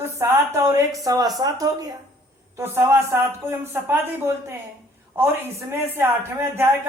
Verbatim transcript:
तो सात और एक सवा सात हो गया, तो सवा सात को हम सपादी बोलते हैं। और इसमें से आठवें अध्याय का